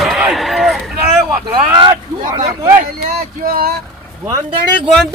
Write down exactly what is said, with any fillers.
ગોમદણી ગોમ